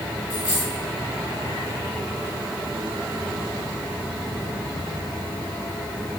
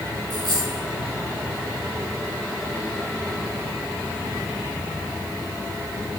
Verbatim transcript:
(no speech)